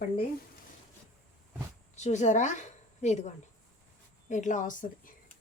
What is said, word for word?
చెప్పండి. చూసారా, ఇదిగోండి ఇట్లా వస్తుంది.